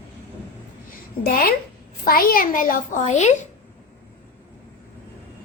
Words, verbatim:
Then five milliliters of oil.